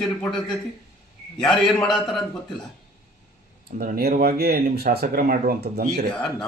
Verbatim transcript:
Report ಇರ್ತೈತಿ, ಯಾರು ಏನು ಮಾಡತ್ತಾರ ಅಂತ ಗೊತ್ತಿಲ್ಲ. ಅಂದ್ರೆ ನೇರವಾಗಿ ನಿಮ್ಮ ಶಾಸಕರೇ ಮಾಡಿರುವಂಥದ್ದು ಅಂತೀರಿ.